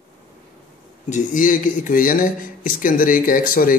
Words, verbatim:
जी, ये एक इक्वेशन है, इसके अंदर एक एक्स और एक